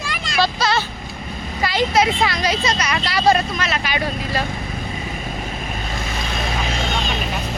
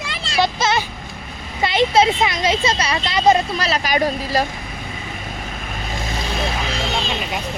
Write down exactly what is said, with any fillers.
पप्पा काहीतरी सांगायचं का? का बरं तुम्हाला काढून दिलं?